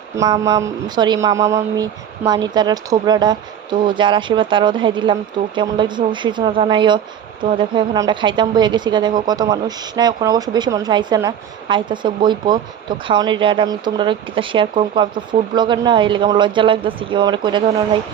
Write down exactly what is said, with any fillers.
মামা সরি মামা মামি মানি তারার থোবরাটা, তো যার আশীর্বাদ তারাও দেখাই দিলাম। তো কেমন লাগতেছে অবশ্যই জানাইও। তো দেখো এখন আমরা খাইতাম বইয়ে গেছি, দেখো কত মানুষ না, এখন অবশ্য বেশি মানুষ আইসে না, আইতেছে বইপো। তো খাওয়ানোর রেট আমি তোমরা কিতা শেয়ার করবো, আমি তো ফুড ব্লগার না, এলে আমার লজ্জা লাগতেছে কেউ আমার করে দেওয়ানো নাই।